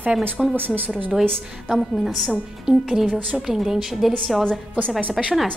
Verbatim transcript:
Mas quando você mistura os dois, dá uma combinação incrível, surpreendente, deliciosa, você vai se apaixonar.